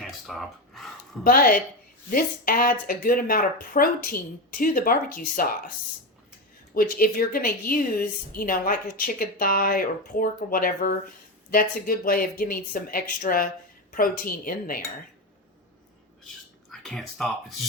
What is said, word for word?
Can't stop. But this adds a good amount of protein to the barbecue sauce. Which, if you're going to use, you know, like a chicken thigh or pork or whatever, that's a good way of getting some extra protein in there. It's just, I can't stop. It's